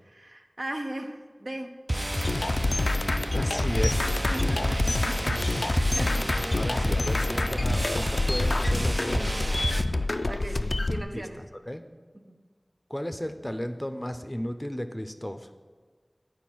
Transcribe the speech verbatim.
A, G, D. Así es. Ahora sí, a ver si esta cosa puede hacerlo bien. Ok, sin aciertos. ¿Ok? ¿Cuál es el talento más inútil de Christophe?